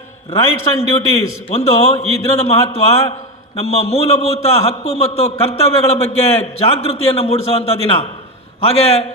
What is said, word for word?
Rights and duties. ಒಂದು, ಈ ದಿನದ ಮಹತ್ವ ನಮ್ಮ ಮೂಲಭೂತ ಹಕ್ಕು ಮತ್ತು ಕರ್ತವ್ಯಗಳ ಬಗ್ಗೆ ಜಾಗೃತಿಯನ್ನು ಮೂಡಿಸುವಂಥ ದಿನ. ಹಾಗೆ